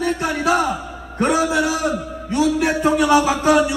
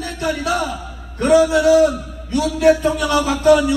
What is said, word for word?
그러면은 윤 대통령하고 가까운